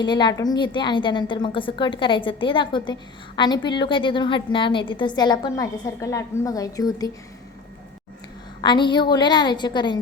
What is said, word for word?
पहिले लाटून घेते आणि त्यानंतर मग कसं कट करायचं ते दाखवते. आणि पिल्लू काय तिथून हटणार नाही, तिथंच त्याला पण माझ्यासारखं लाटून बघायची होती. आणि हे ओल्या नारळाचे करंजी